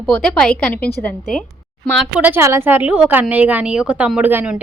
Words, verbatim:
పోతే పైకి కనిపించదంతే. మాకు కూడా చాలాసార్లు ఒక అన్నయ్య కానీ ఒక తమ్ముడు కానీ ఉంటే